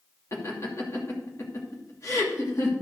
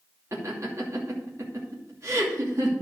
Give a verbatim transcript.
(no speech)